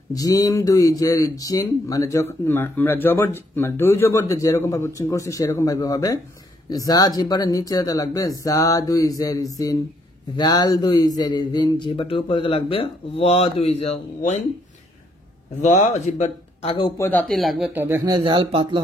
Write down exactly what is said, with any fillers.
gym দুই জের জিন মানে যখন আমরা জবর মানে দুই জবর দিয়ে যেরকম ভাবে উচ্চারণ করছি সেরকম ভাবে হবে জা জিহ্বার নিচে যেতে লাগবে জা দুই জের জিন রাল দুই জের জিন জিহ্বাটা উপরে যেতে লাগবে ওয়া দুই জের ওয়ান র জিহ্বার আগে উপরে দাঁতই লাগবে তবে এখানে জাল পাতলা